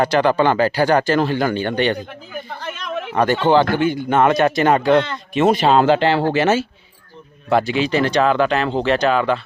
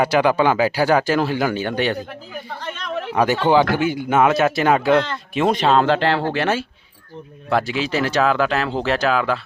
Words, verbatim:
ਚਾਚਾ ਤਾਂ ਪਹਿਲਾਂ ਬੈਠਾ, ਚਾਚੇ ਨੂੰ ਹਿੱਲਣ ਨਹੀਂ ਦਿੰਦੇ ਅਸੀਂ। ਆ ਦੇਖੋ ਅੱਗ ਵੀ ਨਾਲ ਚਾਚੇ ਨੇ ਅੱਗ, ਕਿਉਂ ਸ਼ਾਮ ਦਾ ਟਾਈਮ ਹੋ ਗਿਆ ਨਾ ਜੀ, ਵੱਜ ਗਈ ਤਿੰਨ ਚਾਰ ਦਾ ਟਾਈਮ ਹੋ ਗਿਆ, ਚਾਰ ਦਾ।